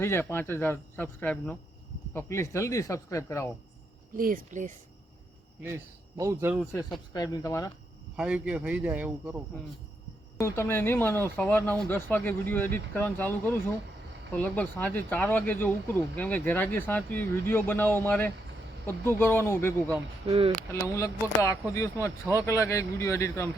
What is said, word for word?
થઈ જાય પાંચ હજાર સબસ્ક્રાઈબનો, તો પ્લીઝ જલ્દી સબસ્ક્રાઈબ કરાવો પ્લીઝ પ્લીઝ પ્લીઝ. બહુ જરૂર છે સબસ્ક્રાઈબની તમારા. ફાઈવ કે થઈ જાય એવું કરો. હું તમને નહીં માનો, સવારના હું દસ વાગે વિડીયો એડિટ કરવાનું ચાલુ કરું છું તો લગભગ સાંજે ચાર વાગે જો ઉકરું, કેમ કે ઘરાકી સાંજથી વિડીયો બનાવો, મારે બધું કરવાનું ભેગું કામ, એટલે હું લગભગ આખો દિવસમાં છ કલાક એક વિડીયો એડિટ કરવાનું